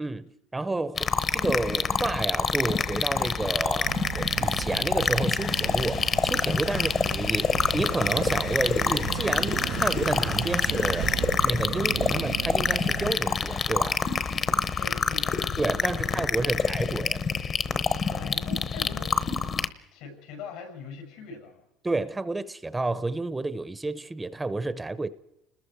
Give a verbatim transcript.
嗯，然后这个话呀，就回到这个呃以前那个时候修铁路，修铁路，但是你你可能想过，你既然泰国的南边是那个英国，那么它应该是标准轨，对吧？对，但是泰国是窄轨。铁铁道还是有一些区别的。对，泰国的铁道和英国的有一些区别，泰国是窄轨。